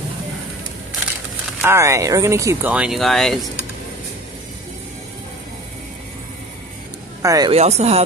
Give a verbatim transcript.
Alright, we're gonna keep going, you guys. Alright, we also have